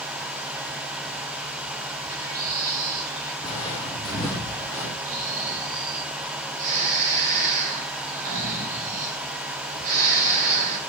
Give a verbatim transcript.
(no speech)